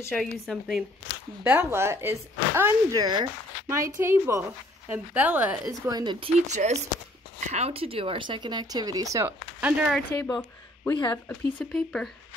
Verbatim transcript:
Show you something. Bella is under my table, and Bella is going to teach us how to do our second activity. So under our table we have a piece of paper.